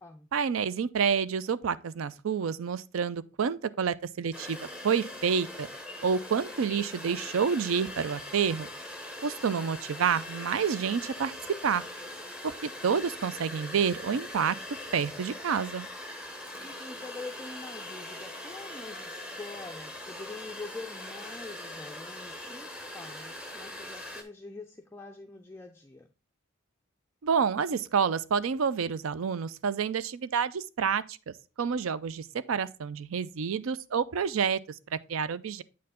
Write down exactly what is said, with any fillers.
Tá. Painéis em prédios ou placas nas ruas mostrando quanta coleta seletiva foi feita ou quanto lixo deixou de ir para o aterro costumam motivar mais gente a participar, porque todos conseguem ver o impacto perto de casa. Entendi. Agora eu tenho uma dúvida. Planos externos poderiam envolver mais os alunos, principalmente nessas ações de reciclagem no dia a dia? Bom, as escolas podem envolver os alunos fazendo atividades práticas, como jogos de separação de resíduos ou projetos para criar objetos